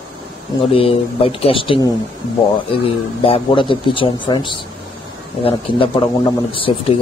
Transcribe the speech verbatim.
ఇంకోటి byte casting బా ఇది బ్యాగ్ కూడా తెప్పించాను ఫ్రెండ్స్, ఏదైనా కింద పడకుండా మనకి సేఫ్టీగా